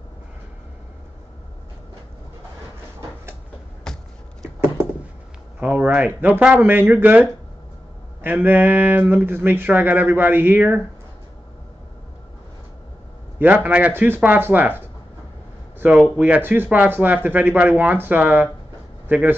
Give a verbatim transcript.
All right, no problem, man. You're good. And then let me just make sure I got everybody here. Yep, and I got two spots left. So we got two spots left. If anybody wants, uh, they're gonna